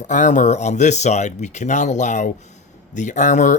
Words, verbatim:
armor on this side. We cannot allow the armor